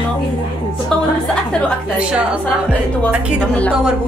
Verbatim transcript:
نتطور لسه اكثر واكثر ان شاء الله. صراحه اكيد بنتطور.